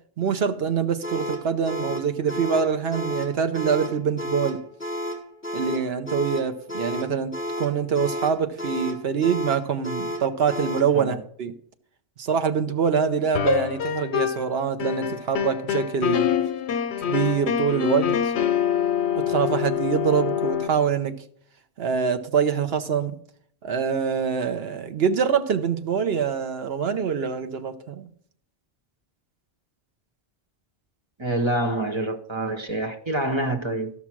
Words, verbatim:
مو شرط انه بس كرة القدم او زي كذا، في بعض الاحيان يعني تعرف لعبة البنتبول اللي انت ويا يعني مثلا تكون انت واصحابك في فريق معكم طلقات الملونة في الصراحة البنتبول هذه لعبة يعني تحرق فيها سعرات لانك تتحرك بشكل كبير طول الوقت، وتخاف احد يضربك وتحاول انك آه، تطيح الخصم. آه، قد جربت البنتبول يا روماني ولا ما قد جربتها؟ آه، لا ما جربت هذا الشيء، احكي لي عنها طيب.